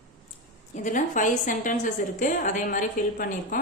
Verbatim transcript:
இதில் five sentences இருக்குது, அதே மாதிரி ஃபில் பண்ணியிருக்கோம்.